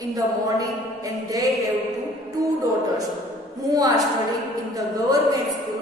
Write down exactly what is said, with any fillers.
In the morning, and they have two, two daughters who are studying in the government school